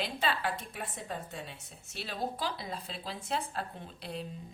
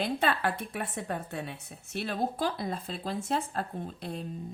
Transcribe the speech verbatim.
¿a qué clase pertenece? ¿Sí? Lo busco en las frecuencias eh,